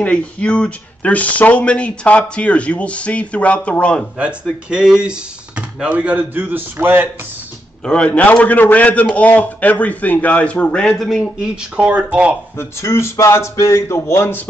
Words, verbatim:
a huge, there's so many top tiers you will see throughout the run. That's the case. Now we got to do the sweats. All right, now we're going to random off everything, guys. We're randoming each card off. The two spots big, the one spot